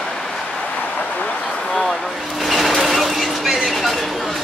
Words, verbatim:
어, 이런